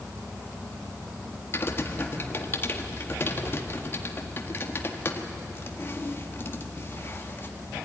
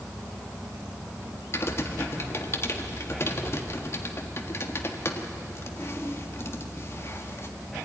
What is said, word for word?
(no speech)